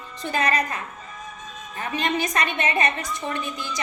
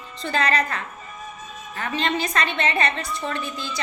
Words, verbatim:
सुधारा था। आपने अपनी सारी बैड हैबिट्स छोड़ दी थी।